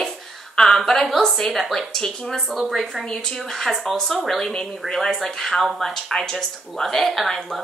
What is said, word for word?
Um, but I will say that like taking this little break from YouTube has also really made me realize like how much I just love it, and I love